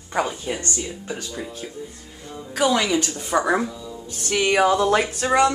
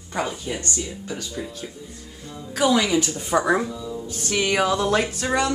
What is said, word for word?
Probably can't see it, but it's pretty cute. Going into the front room, see all the lights around